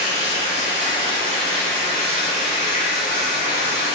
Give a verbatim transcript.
(no speech)